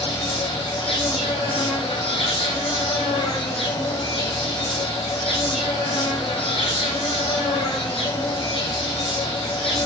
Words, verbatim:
(no speech)